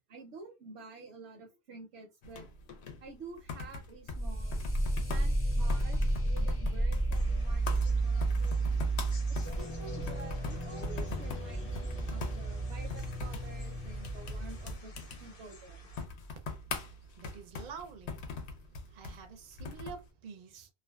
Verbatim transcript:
I don't buy a lot of trinkets, but I do have a small hand card wooden bird from the market in Malabo. It's simple, but it always reminds me of the vibrant colors and the warmth of the people there. That is lovely. I have a similar piece